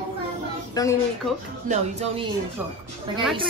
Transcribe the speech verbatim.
Don't need any Coke? No, you don't need any Coke. Like I'm I used